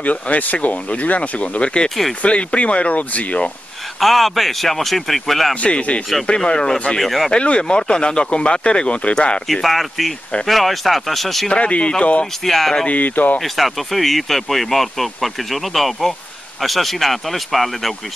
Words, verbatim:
È il secondo, Giuliano secondo, perché il, il primo era lo zio. Ah beh, siamo sempre in quell'ambito. Sì, sì, sì, il primo era lo zio. E lui è morto andando a combattere contro i parti. I parti, eh. però è stato assassinato tradito, da un cristiano, tradito. È stato ferito e poi è morto qualche giorno dopo, assassinato alle spalle da un cristiano.